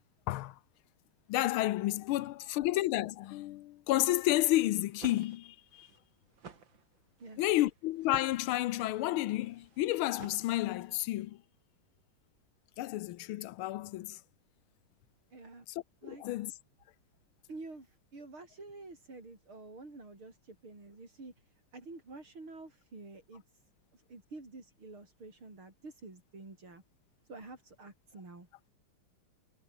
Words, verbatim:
That's how you miss. But forgetting that consistency is the key. Yes. When you keep trying, trying, trying, one day the universe will smile at you. That is the truth about it. Yeah. So Like that's it. you've you've actually said it all. One thing I'll just chip in is, you see, I think rational fear, it's it gives this illustration that this is danger. So I have to act now.